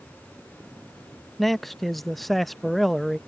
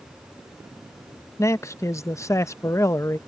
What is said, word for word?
Next is the sarsaparilla.